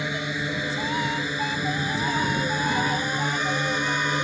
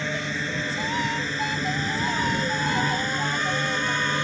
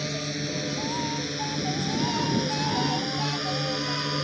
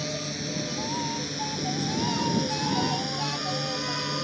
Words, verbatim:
(no speech)